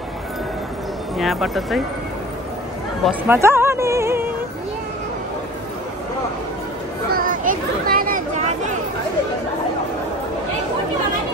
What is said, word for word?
यहाँबाट चाहिँ बसमा जाने।